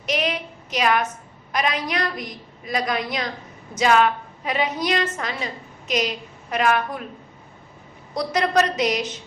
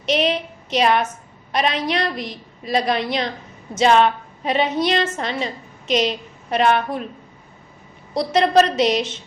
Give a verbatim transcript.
ਇਹ ਕਿਆਸ ਅਰਾਈਆਂ ਵੀ ਲਗਾਈਆਂ ਜਾ ਰਹੀਆਂ ਸਨ ਕਿ ਰਾਹੁਲ ਉੱਤਰ ਪ੍ਰਦੇਸ਼